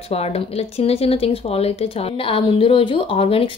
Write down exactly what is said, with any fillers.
వాడడం ఇలా చిన్న చిన్న థింగ్స్ ఫాలో అయితే చాలు. అండ్ ఆ ముందు రోజు ఆర్గానిక్